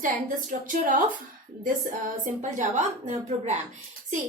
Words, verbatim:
understand the structure of this uh, simple Java uh, program. See,